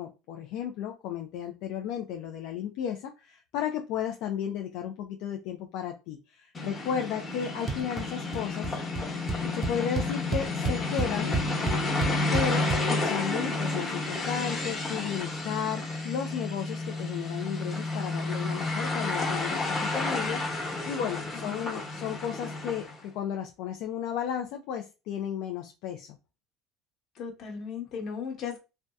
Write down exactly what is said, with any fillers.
Por ejemplo, comenté anteriormente lo de la limpieza para que puedas también dedicar un poquito de tiempo para ti. Recuerda que al final esas cosas se podría decir que se quedan, pero tu salud es importante, tu bienestar, los negocios que te generan ingresos para darle una mejor calidad de vida a tu familia. Y bueno, son, son cosas que, que cuando las pones en una balanza, pues tienen menos peso. Totalmente, ¿no? Muchas